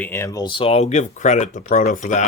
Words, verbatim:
anvils, so I'll give credit to Proto for that.